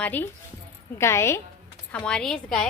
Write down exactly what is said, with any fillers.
हमारी गाय हमारी इस गाय